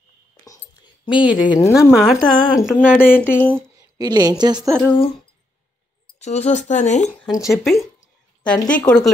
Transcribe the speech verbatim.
మీరెన్న మాట అంటున్నాడేంటి, వీళ్ళు ఏం చేస్తారు చూసొస్తానే అని చెప్పి తండ్రి కొడుకులు